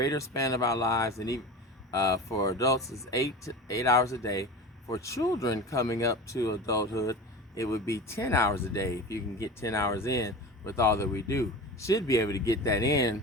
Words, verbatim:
greater span of our lives, and even uh, for adults it's eight to eight hours a day. For children coming up to adulthood, it would be ten hours a day. If you can get ten hours in with all that we do, should be able to get that in